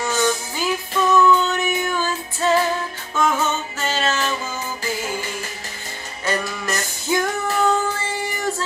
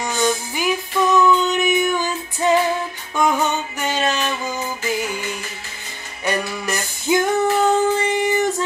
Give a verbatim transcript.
Love me for what you intend, or hope that I will be. And if you